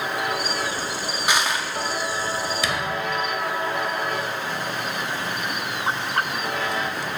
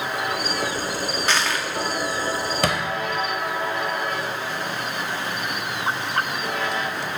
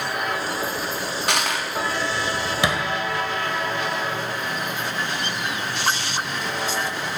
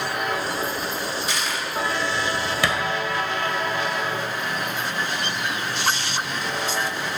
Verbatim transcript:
(no speech)